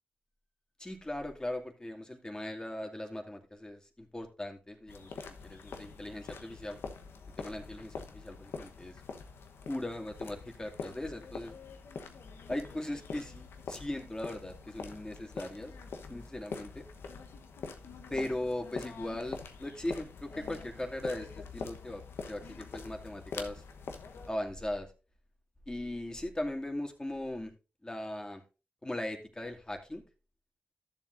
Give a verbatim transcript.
Sí, claro, claro, porque digamos el tema de, la- de las matemáticas es importante, digamos si tú quieres, no sé, inteligencia artificial, el tema de la inteligencia artificial básicamente es pura matemática detrás de esa, entonces hay cosas que sí siento la verdad que son innecesarias, sinceramente, pero pues igual lo exigen, creo que cualquier carrera de este estilo te va, te va a exigir pues matemáticas avanzadas. Y sí, también vemos como la, como la ética del hacking,